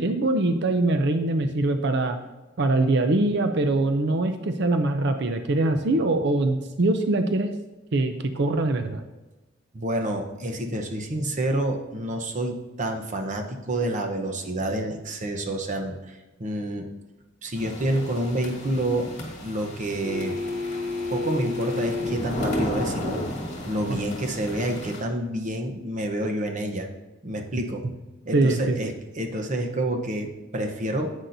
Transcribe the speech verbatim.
es bonita y me rinde, me sirve para, para el día a día, pero no es que sea la más rápida. ¿Quieres así o, o sí o sí la quieres que, que corra de verdad? Bueno, eh, si te soy sincero, no soy tan fanático de la velocidad en exceso. O sea, mm, si yo estoy en- con un vehículo, lo que poco me importa es qué tan rápido es, sino lo bien que se vea y qué tan bien me veo yo en ella. ¿Me explico? Sí, Entonces, sí. es, entonces es como que prefiero